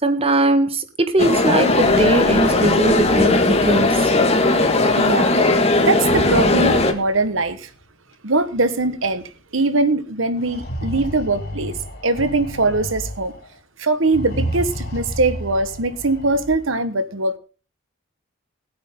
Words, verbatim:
Sometimes it feels like the day ends before the night begins. That's the problem with modern life. Work doesn't end even when we leave the workplace. Everything follows us home. For me, the biggest mistake was mixing personal time with work.